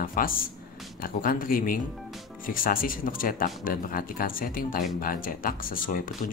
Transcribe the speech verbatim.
nafas, lakukan trimming, fiksasi sendok cetak, dan perhatikan setting time bahan cetak sesuai petunjuk